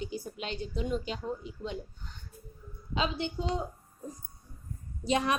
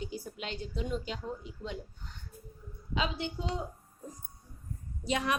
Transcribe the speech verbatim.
की सप्लाई जब दोनों क्या हो इक्वल हो। अब देखो यहाँ